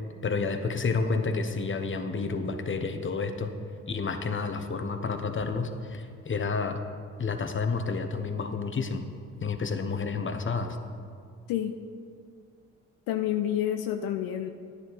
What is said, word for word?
pero ya después que se dieron cuenta que sí habían virus, bacterias y todo esto, y más que nada la forma para tratarlos, era la tasa de mortalidad también bajó muchísimo, en especial en mujeres embarazadas. Sí, también vi eso, también